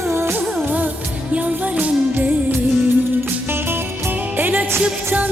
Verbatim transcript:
yalvaran benim, el açıp